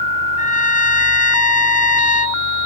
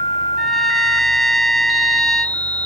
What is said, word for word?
(no speech)